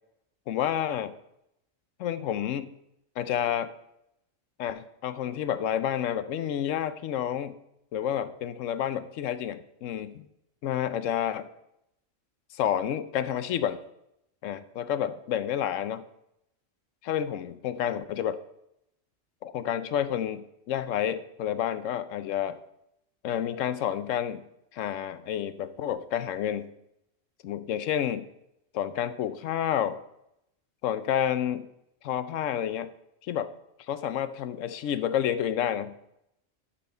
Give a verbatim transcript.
ผมว่าถ้าเป็นผมอาจจะอ่ะเอาคนที่แบบไร้บ้านมาแบบไม่มีญาติพี่น้องหรือว่าแบบเป็นคนไร้บ้านแบบที่แท้จริงอ่ะอืมมาอาจจะสอนการทำอาชีพก่อนอ่ะแล้วก็แบบแบ่งได้หลายอันเนาะถ้าเป็นผมโครงการผมอาจจะแบบโครงการช่วยคนยากไร้คนไร้บ้านก็อาจจะเอ่อมีการสอนการหาไอ้แบบพวกแบบการหาเงินสมมติอย่างเช่นสอนการปลูกข้าว สอนการทอผ้าอะไรเงี้ยที่แบบเขาสามารถทำอาชีพแล้วก็เลี้ยงตัวเองได้นะ